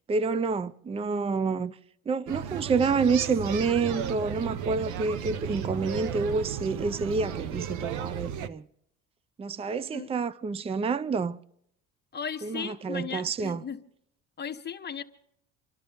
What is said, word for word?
Pero no, no, no, no funcionaba en ese momento, no me acuerdo qué, qué inconveniente hubo ese, ese día que quise tomar el tren. ¿No sabés si estaba funcionando? Hoy Fuimos sí, hasta la mañana, estación. hoy sí, mañana.